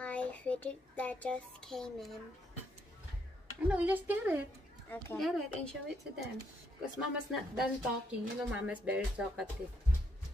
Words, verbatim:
My fidget that just came in. I know, you just get it. Okay. Get it and show it to them. Because Mama's not done talking. You know, Mama's very talkative.